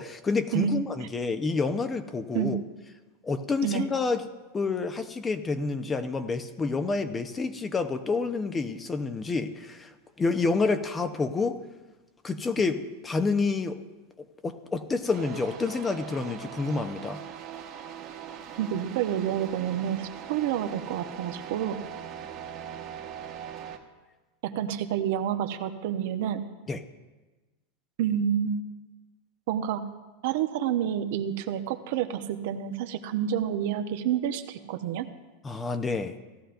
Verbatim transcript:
근데 네. 궁금한 게 이 영화를 보고 음. 어떤 네. 생각을 하시게 됐는지 아니면 메시, 뭐 영화의 메시지가 뭐 떠오르는 게 있었는지 이 이 영화를 다 보고 그쪽에 반응이 어, 어땠었는지 어떤 생각이 들었는지 궁금합니다. 근데 이걸 얘기하게 되면은 스포일러가 될 것 같아가지고 약간 제가 이 영화가 좋았던 이유는 네. 음, 뭔가 다른 사람이 이 두의 커플을 봤을 때는 사실 감정을 이해하기 힘들 수도 있거든요. 아, 네.